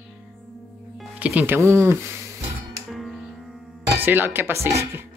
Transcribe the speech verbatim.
Aqui tem até um... sei lá o que é pra ser isso aqui.